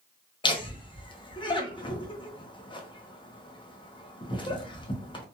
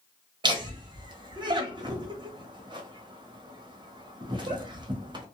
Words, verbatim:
(no speech)